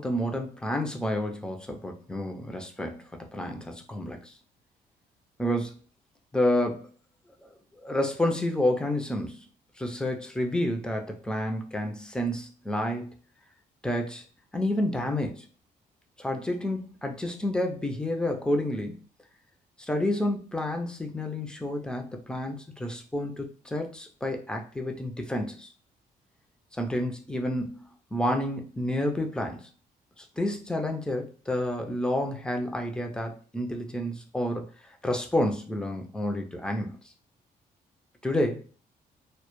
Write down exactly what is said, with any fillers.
The modern plants biology also put new respect for the plants as complex because the responsive organisms research revealed that the plant can sense light, touch, and even damage, so adjusting, adjusting their behavior accordingly. Studies on plant signaling show that the plants respond to threats by activating defenses, sometimes even warning nearby plants. So this challenges the long held idea that intelligence or response belong only to animals. Today,